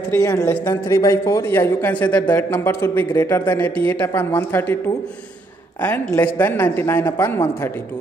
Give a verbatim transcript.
three and less than three by four. Yeah, you can say that that number should be greater than eighty-eight upon one thirty-two and less than ninety-nine upon one thirty-two.